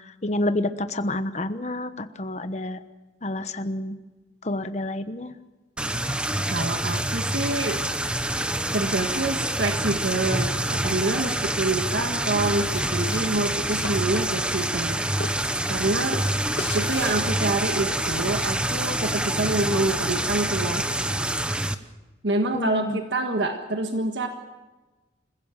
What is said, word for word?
ingin lebih dekat sama anak-anak atau ada alasan keluarga lainnya? Kalau aku sih kerjanya fleksibel, karena meskipun di kantor, meskipun di rumah, itu semuanya fleksibel. Karena itu yang aku cari itu, aku tetap yang mengutamakan keluarga. Memang kalau kita nggak terus mencari